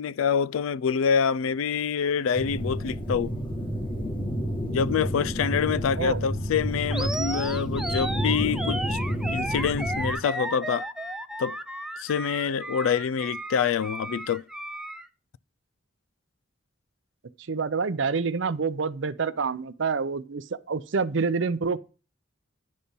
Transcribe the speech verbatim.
ने कहा वो तो मैं भूल गया। मैं भी डायरी बहुत लिखता हूँ। जब मैं फर्स्ट स्टैंडर्ड में था क्या, तब से मैं मतलब जब भी कुछ इंसिडेंट्स मेरे साथ होता था, तब से मैं वो डायरी में लिखते आया हूँ अभी तक। अच्छी बात है भाई, डायरी लिखना वो बहुत बेहतर काम होता है वो, इससे उससे आप धीरे धीरे इम्प्रूव